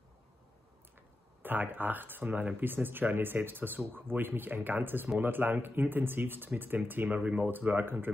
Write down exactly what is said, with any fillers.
Tag acht von meinem Business Journey Selbstversuch, wo ich mich ein ganzes Monat lang intensivst mit dem Thema Remote Work und